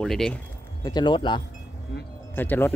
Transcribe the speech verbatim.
เลยดิเธอจะลดเหรอเธอจะลด